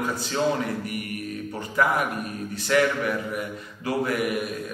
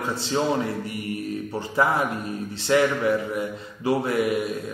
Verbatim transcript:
Di portali, di server dove